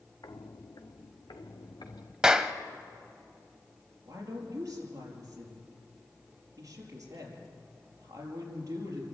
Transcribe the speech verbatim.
Why don't you supply the city? He shook his head. I wouldn't do it